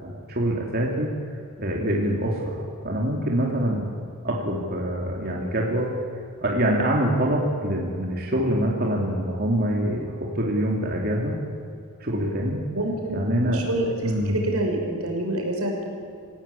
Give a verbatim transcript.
الشغل الأساسي آآ ل للأسرة، فأنا ممكن مثلًا أطلب يعني جدول أ يعني أعمل طلب لل من الشغل مثلًا إن هم يحطّوا لي اليوم ده إجازة، شغل تاني، ممكن، يعني أنا الشغل الأساسي كده، إمم. كده هي أنت يوم الإجازة